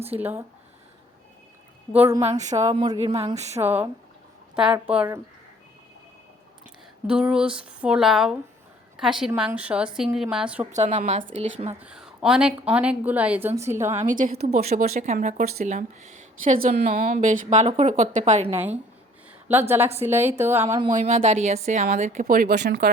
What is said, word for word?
ছিল, গরুর মাংস, মুরগির মাংস, তারপর দুরুস, পোলাও, খাসির মাংস, চিংড়ি মাছ, রূপচাঁদা মাছ, ইলিশ মাছ, অনেক অনেকগুলো আয়োজন ছিল। আমি যেহেতু বসে বসে ক্যামেরা করছিলাম সেজন্য বেশ ভালো করে করতে পারি নাই, লজ্জা লাগছিল। এই তো আমার মহিমা দাঁড়িয়ে আছে আমাদেরকে পরিবেশন করা